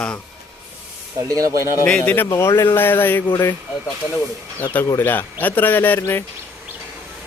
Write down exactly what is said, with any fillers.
ഇതിന്റെ മുകളിലുള്ള ഏതാ ഈ കൂട്? തത്തക്കൂടില്ല. എത്ര വില വരുന്നത്?